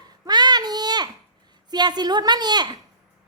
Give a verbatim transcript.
มานี่เสียสิรุดมานี่